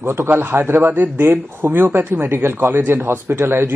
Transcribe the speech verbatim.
গতকাল হায়দ্রাবাদের দেব homeopathy medical college and hospital আয়োজিত